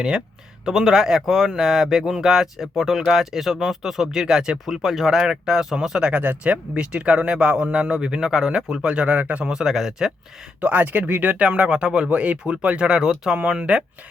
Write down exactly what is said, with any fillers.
নিয়ে। তো বন্ধুরা এখন বেগুন গাছ, পটল গাছ, এই সমস্ত সবজির গাছে ফুল ফল ঝরার একটা সমস্যা দেখা যাচ্ছে বৃষ্টির কারণে বা অন্যান্য বিভিন্ন কারণে ফুল ফল ঝরার একটা সমস্যা দেখা যাচ্ছে। তো আজকের ভিডিওতে আমরা কথা বলবো এই ফুল ফল ঝরা রোধ সম্বন্ধে